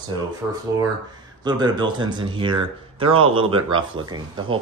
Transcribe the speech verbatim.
So first floor, a little bit of built-ins in here. They're all a little bit rough looking. The whole